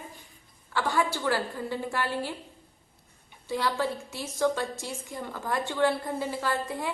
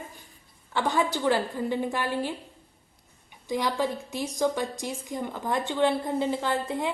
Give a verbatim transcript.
अब अभाज्य गुणनखंड निकालेंगे। तो यहाँ पर इकतीस सौ पच्चीस के हम अभाज्य गुणनखंड निकालते हैं।